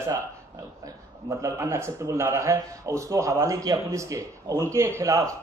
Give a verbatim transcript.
ऐसा मतलब अनएक्सेप्टेबल नारा है और उसको हवाले किया पुलिस के और उनके खिलाफ